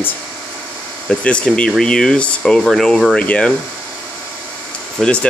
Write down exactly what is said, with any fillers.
But this can be reused over and over again. For this